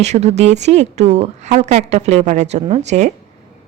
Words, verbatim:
শুধু দিয়েছি একটু হালকা একটা ফ্লেভারের জন্য, যে